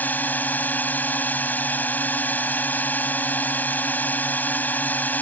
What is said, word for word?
(no speech)